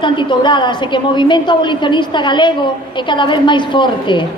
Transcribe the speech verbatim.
Antitourada, se que o movimento abolicionista galego é cada vez máis forte.